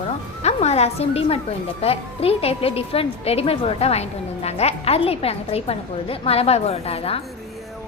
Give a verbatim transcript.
அம்மா last DMart போயிருந்தப்ப three டைப்பில் different readymade parotta வாங்கிட்டு வந்திருந்தாங்க. அதில் இப்போ நாங்கள் ட்ரை பண்ண போகிறது மலபார் பரோட்டா தான்.